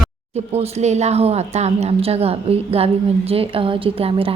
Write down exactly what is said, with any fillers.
ते पोचलेलं आहो आता आम्ही आमच्या गावी गावी म्हणजे जिथे आम्ही राह